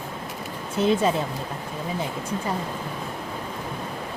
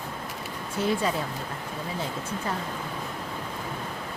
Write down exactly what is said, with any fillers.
제일 잘해 언니가. 제가 맨날 이렇게 칭찬하거든요.